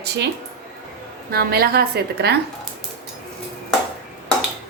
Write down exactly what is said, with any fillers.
வச்சு நான் மிளகாய் சேர்த்துக்கிறேன்.